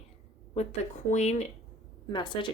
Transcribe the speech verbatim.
with the coin message.